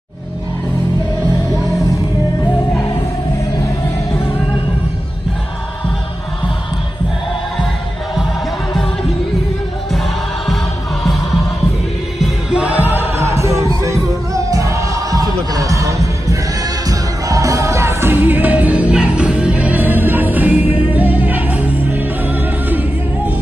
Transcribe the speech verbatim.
Looking at